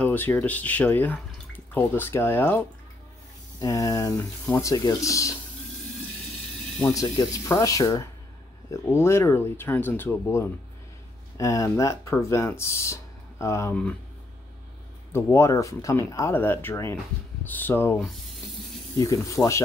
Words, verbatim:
hose here just to show you. Pull this guy out, and once it gets once it gets pressure, it literally turns into a balloon, and that prevents um, the water from coming out of that drain, so you can flush